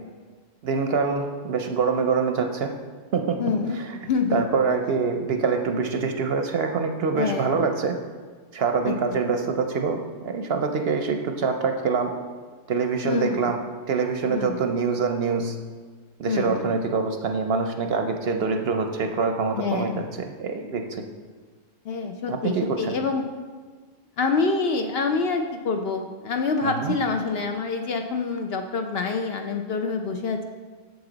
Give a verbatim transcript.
দিনকাল বেশ গরমে, গরমে যাচ্ছে। হুম। তারপর আরকি বিকালে একটু বৃষ্টি-টিষ্টি হয়েছে। এখন একটু বেশ হ্যাঁ। ভালো লাগছে। সারাদিন একদম। কাজের ব্যস্ততা ছিল। এই সন্ধ্যার দিকে এসে একটু চা-টা খেলাম, টেলিভিশন হুম, দেখলাম। টেলিভিশনে হুম, যত নিউজ আর নিউজ, দেশের হুম। অর্থনৈতিক অবস্থা নিয়ে। মানুষ নাকি আগের চেয়ে দরিদ্র হচ্ছে, ক্রয় ক্ষমতা কমে হ্যাঁ, যাচ্ছে। এই দেখছি। হ্যাঁ, সত্যি, আপনি কি সত্যি করছেন? এবং আমি আমি আর কি করব? আমিও হুম, হুম। ভাবছিলাম আসলে আমার এই যে এখন জব-টব নাই, আনএমপ্লয়েড হয়ে বসে আছি।